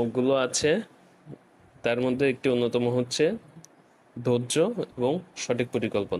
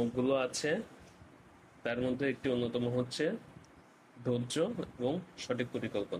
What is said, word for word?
গুলো আছে তার মধ্যে একটি অন্যতম হচ্ছে ধৈর্য এবং সঠিক পরিকল্পনা।